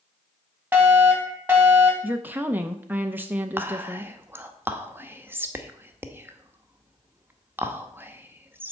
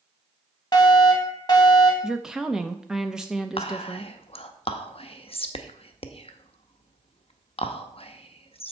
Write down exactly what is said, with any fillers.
Your counting, I understand, is different. I will always be with you. Always.